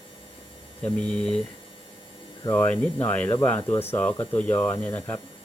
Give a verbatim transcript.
จะมีรอยนิดหน่อยระหว่างตัวสอกับตัวยอเนี่ยนะครับ